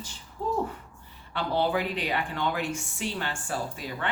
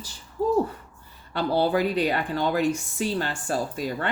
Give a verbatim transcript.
Whew, I'm already there. I can already see myself there, right?